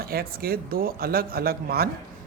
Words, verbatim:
x के दो अलग अलग मान